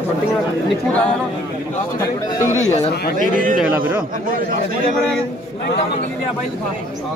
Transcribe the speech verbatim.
निक्कू का है ना टीरी है यार टीरी भी ले ला फिर